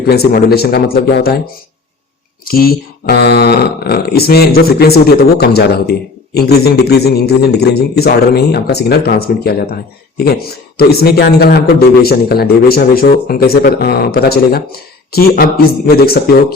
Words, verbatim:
Frequency modulation का मतलब क्या होता है कि इसमें जो फ्रीक्वेंसी होती है तो वो कम ज्यादा होती है, इंक्रीजिंग डिक्रीजिंग इंक्रीजिंग डिक्रीजिंग इस ऑर्डर में ही आपका सिग्नल ट्रांसमिट किया जाता है। ठीक है, तो इसमें क्या निकलना है आपको, डेविएशन निकलना है। डेविएशन रेशो कैसे पता चलेगा कि अब इसमें देख सकते हो